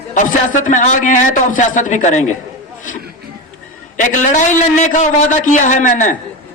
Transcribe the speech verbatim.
अब सियासत में आ गए हैं तो अब सियासत भी करेंगे। एक लड़ाई लड़ने का वादा किया है मैंने,